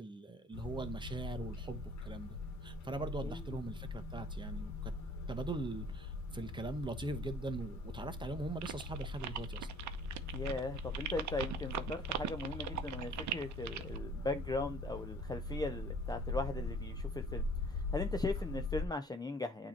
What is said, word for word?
ال اللي هو المشاعر والحب والكلام ده، فأنا برضه وضّحت إمم. لهم الفكرة بتاعتي يعني، وكانت تبادل في الكلام لطيف جدًا، و واتعرّفت عليهم وهُم لسه أصحابي لحد دلوقتي أصلًا. ياه! طب أنت أنت يمكن ذكرت حاجة مهمة جدًا وهي فكرة ال الbackground أو الخلفية ال بتاعة الواحد اللي بيشوف الفيلم، هل أنت شايف إن الفيلم عشان ينجح يعني